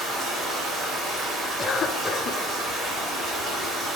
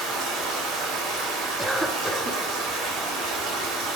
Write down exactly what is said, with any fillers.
(no speech)